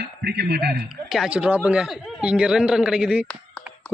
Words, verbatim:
Catch ட்ராப்புங்க. இங்கே ரெண்டு run கிடைக்குது.